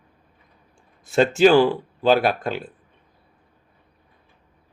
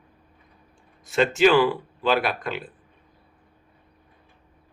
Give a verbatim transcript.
సత్యం వారికి అక్కర్లేదు.